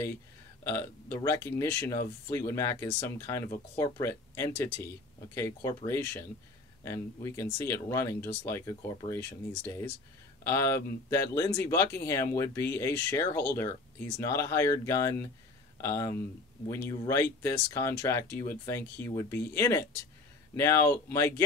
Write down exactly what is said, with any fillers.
a, uh, the recognition of Fleetwood Mac as some kind of a corporate entity, okay, corporation, and we can see it running just like a corporation these days, um, that Lindsey Buckingham would be a shareholder. He's not a hired gun. Um, when you write this contract, you would think he would be in it. Now, my